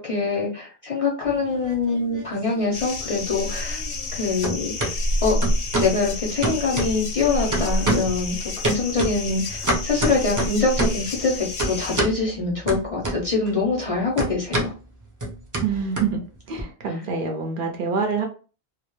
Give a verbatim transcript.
그렇게 생각하는 방향에서 그래도 그 어 '내가 이렇게 책임감이 뛰어나다.' 이런 또 긍정적인 스스로에 대한 긍정적인 피드백도 자주 해 주시면 좋을 것 같아요. 지금 너무 잘하고 계세요. 음. 감사해요. 뭔가 대화를 하